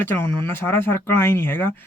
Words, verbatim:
ਚਲਾਉਣ ਨੂੰ ਨਾ, ਸਾਰਾ ਸਰਕਲ ਆਈ ਨਹੀਂ ਹੈਗਾ